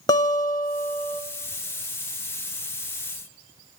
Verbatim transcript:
(no speech)